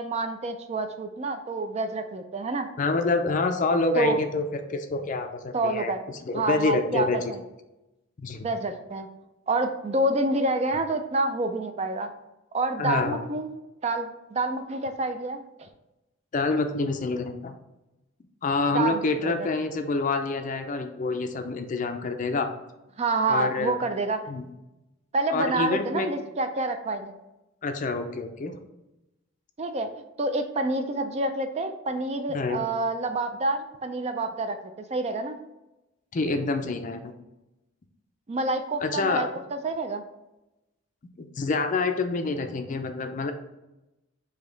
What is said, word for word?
मानते हैं छुआछूत ना, तो वेज रख लेते हैं, है ना। हाँ मतलब हाँ, सौ लोग तो आएंगे तो फिर किसको क्या पसंद सौ नहीं लोग है, आए, इसलिए हाँ वेज ही हाँ, रखते हैं, क्या वेज ही। पसंद, जी। वेज रखते हैं। और दो दिन भी रह गए ना, तो इतना हो भी नहीं पाएगा। और दाल हाँ, मखनी, दाल दाल मखनी कैसा आइडिया है। दाल मखनी भी सही रहेगा। आ, हम लोग दाल मखनी केटरर करते हैं। कहीं से बुलवा लिया जाएगा, वो ये सब इंतजाम कर देगा। हाँ हाँ, और वो कर देगा। पहले और बना इवेंट लेते ना में। लिस्ट, क्या क्या रखवाएंगे। अच्छा, ओके ओके। ठीक है, तो एक पनीर की सब्जी रख लेते हैं, पनीर हाँ आ, लबाबदार, पनीर लबाबदार रख लेते हैं, सही रहेगा ना। ठीक, एकदम सही रहेगा। मलाई कोफ्ता, अच्छा, मलाई कोफ्ता सही रहेगा। ज्यादा आइटम भी नहीं रखेंगे, मतलब मतलब